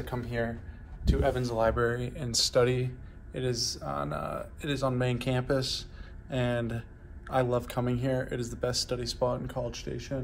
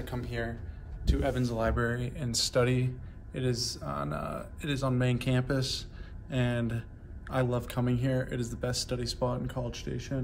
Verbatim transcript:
I come here to Evans Library and study. It is on uh, it is on main campus, and I love coming here. It is the best study spot in College Station.